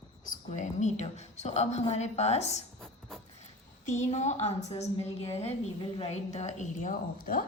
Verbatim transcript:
Square metre. सो अब हमारे पास तीनों आंसर्स मिल गया है। We will write the area of the